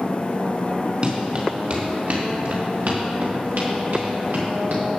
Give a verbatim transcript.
(no speech)